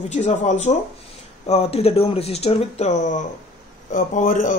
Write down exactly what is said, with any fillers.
which is of also uh, through the dome resistor with uh, uh, power uh,